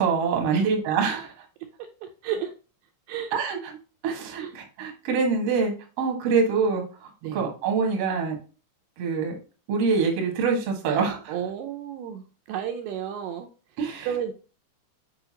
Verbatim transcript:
더 만들자. 그랬는데 어 그래도 그 네. 어머니가 그 우리의 얘기를 들어 주셨어요. 어 다행이네요. 그러면